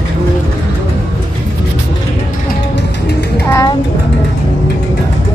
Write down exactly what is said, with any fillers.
And